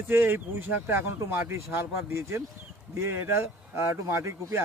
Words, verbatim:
এই পুঁই শাকটা এখন একটু মাটি সার ফার দিয়েছেন, দিয়ে এটা একটু মাটি কুপিয়ে